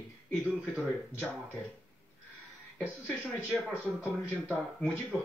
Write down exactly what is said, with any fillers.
ঈদ উল ফিতরের জামাতের অ্যাসোসিয়েশনের চেয়ারপারসন কমিউনিটি নেতা মুজিবুর